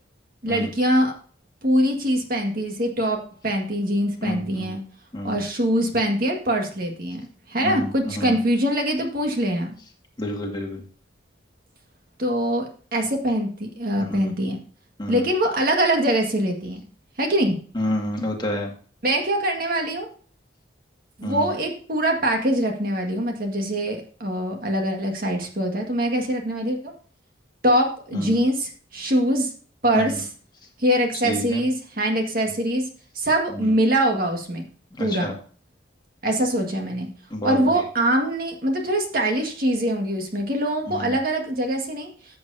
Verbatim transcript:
हम्म। लड़कियां पूरी चीज पहनती है, जैसे टॉप पहनती हैं, जीन्स पहनती हम्म। हैं और हम्म। शूज पहनती हैं और पर्स लेती हैं, है ना? हम्म। कुछ हम्म। कंफ्यूजन लगे तो पूछ लेना। बिल्कुल बिल्कुल। तो ऐसे पहनती अ, हम्म। पहनती हैं, हम्म। लेकिन वो अलग अलग जगह से लेती हैं, है कि नहीं? हम्म, वो तो है। मैं क्या करने वाली हूँ, वो हम्म। एक पूरा पैकेज रखने वाली हूँ, मतलब जैसे अलग अलग साइट्स पे होता है, तो मैं कैसे रखने वाली हूँ, टॉप, हम्म। जीन्स, शूज, पर्स, हम्म। हेयर ठीक है। एक्सेसरीज, हैंड एक्सेसरीज, सब हम्म। मिला होगा उसमें पूरा, अच्छा। ऐसा सोचा मैंने। और बहुत वो बढ़िया। आम नहीं, मतलब थोड़ी स्टाइलिश चीजें होंगी उसमें, कि लोगों को हम्म। अलग अलग जगह से नहीं,